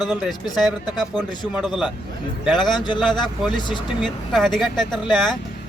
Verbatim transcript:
S P ಸಾಹೇಬ್ರ ತಕ phone receive ಮಾಡೋದಿಲ್ಲ. ಬೆಳಗಾವಿ ಜಿಲ್ಲಾದಾಗ ಪೊಲೀಸ್ ಸಿಸ್ಟಮ್ ಇಟ್ಟು ಹದಿಗೆಟ್ಟೈತಾರಲ್ಲ,